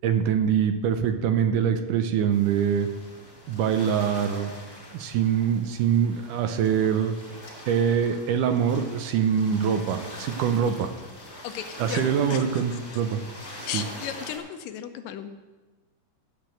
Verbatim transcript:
Entendí perfectamente la expresión de bailar sin, sin hacer eh, el amor sin ropa, sí, con ropa. Okay. Hacer el amor con ropa. Sí. Yo, yo no considero que Maluma